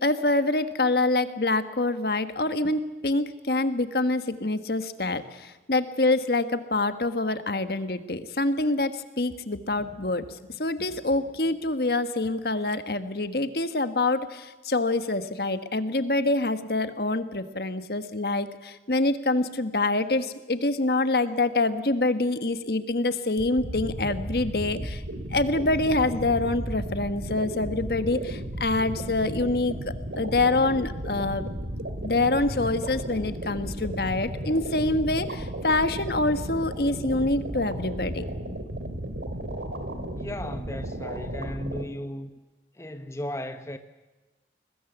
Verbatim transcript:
A favorite color like black or white or even pink can become a signature style that feels like a part of our identity, something that speaks without words. So it is okay to wear same color every day. It is about choices, right? Everybody has their own preferences. Like when it comes to diet, it's it is not like that everybody is eating the same thing every day. Everybody has their own preferences. Everybody adds uh, unique uh, their own uh, their own choices when it comes to diet. In same way, fashion also is unique to everybody. Yeah, that's right. And do you enjoy